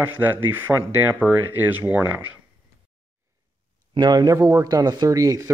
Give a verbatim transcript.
that the front damper is worn out. Now, I've never worked on a thirty-eight